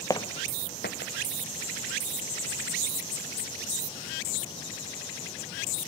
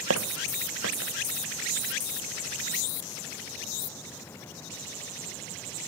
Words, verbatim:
(no speech)